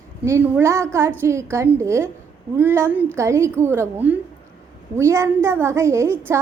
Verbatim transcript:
நின் உலா காட்சியை கண்டு உள்ளம் களி கூறவும் உயர்ந்த வகையை சா